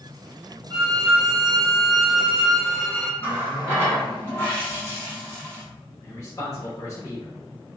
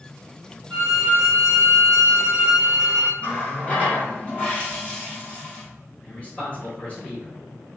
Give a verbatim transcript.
I'm responsible for his fever.